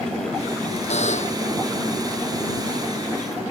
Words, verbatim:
(no speech)